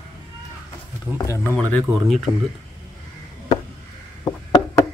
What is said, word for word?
അപ്പം എണ്ണം വളരെ കുറഞ്ഞിട്ടുണ്ട്.